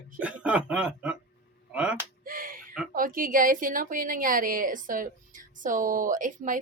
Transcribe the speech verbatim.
Okay guys, yun lang po yung nangyari. So, so if my